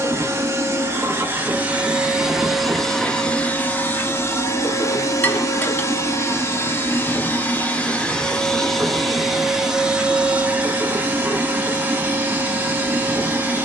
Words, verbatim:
(no speech)